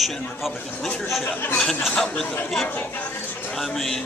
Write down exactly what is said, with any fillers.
Republican leadership and not with the people. I mean,